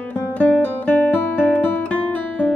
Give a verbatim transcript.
(no speech)